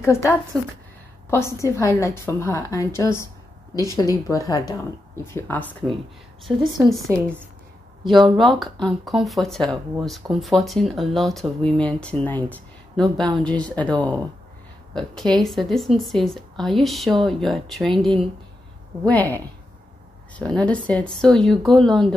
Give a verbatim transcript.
because that took positive highlight from her and just literally brought her down, if you ask me. So this one says, your rock and comforter was comforting a lot of women tonight. No boundaries at all. Okay, so this one says, are you sure you are trending? Where? So another said, so you go London